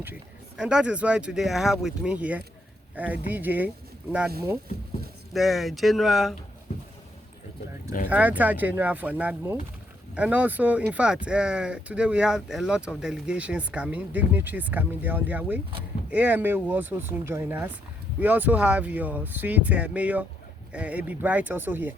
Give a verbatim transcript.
country. And that is why today I have with me here uh, D J NADMO, the General Director General for NADMO. And also, in fact, uh, today we have a lot of delegations coming, dignitaries coming, they're on their way. A M A will also soon join us. We also have your sweet uh, Mayor uh, Ebi Bright also here.